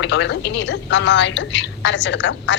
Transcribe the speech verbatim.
പൊടിക്കുക വരുന്നത്. ഇനി ഇത് നന്നായിട്ട് അരച്ചെടുക്കാം.